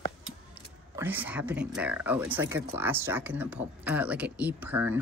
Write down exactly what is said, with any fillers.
What is happening there? Oh, it's like a glass jack in the pulp, uh, like an Epergne